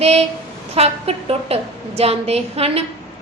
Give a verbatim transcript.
ਤੇ ਥੱਕ ਟੁੱਟ ਜਾਂਦੇ ਹਨ।